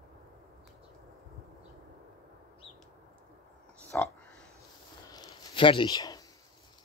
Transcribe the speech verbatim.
So. Fertig.